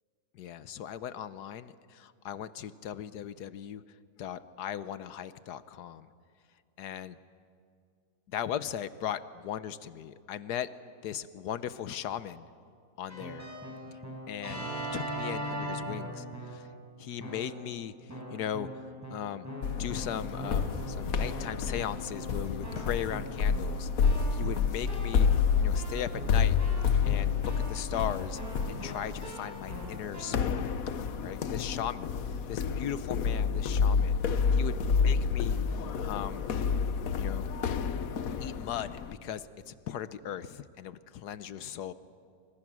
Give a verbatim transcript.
Yeah, so I went online. I went to w w w dot i wanna hike dot com, and that website brought wonders to me. I met this wonderful shaman on there, and he took me in under his wings. He made me, you know, um, do some um, some nighttime seances where we would pray around candles. He would make me, you know, stay up at night and look at the stars and try to find my inner soul. Right? This shaman, this beautiful man, this shaman, he would make me, um, you know, eat mud because it's a part of the earth and it would cleanse your soul.